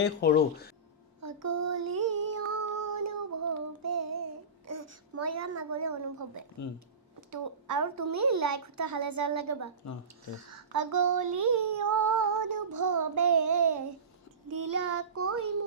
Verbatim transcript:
সৰু আগলি অনুভৱে মই গান আগলি অনুভৱে তো আৰু তুমি লাইক হতা হালে যা লাগবা আগলি অনুভৱে দিলা কই